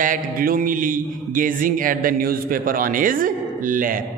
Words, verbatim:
sat gloomily gazing at the newspaper on his lap.